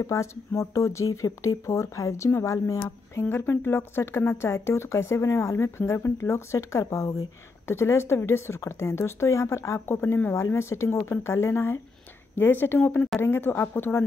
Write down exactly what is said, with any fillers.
के पास मोटो जी fifty four five G mobile में आप फिंगरप्रिंट लॉक सेट करना चाहते हो तो कैसे अपने मोबाइल में फिंगरप्रिंट लॉक सेट कर पाओगे। तो चलिए इस तो वीडियो शुरू करते हैं। दोस्तों यहाँ पर आपको अपने मोबाइल में सेटिंग ओपन कर लेना है। यही सेटिंग ओपन करेंगे तो आपको थोड़ा